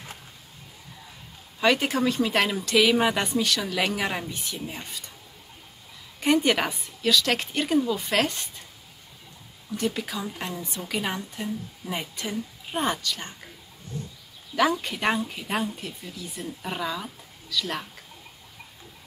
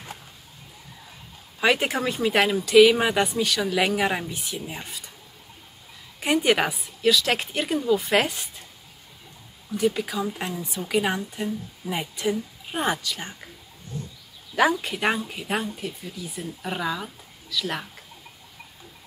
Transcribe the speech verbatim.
Heute komme ich mit einem Thema, das mich schon länger ein bisschen nervt. Kennt ihr das? Ihr steckt irgendwo fest und ihr bekommt einen sogenannten netten Ratschlag. Danke, danke, danke für diesen Ratschlag.